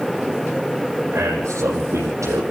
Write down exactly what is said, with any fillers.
And something else.